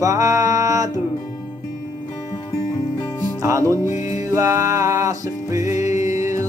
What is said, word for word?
Father, I know you are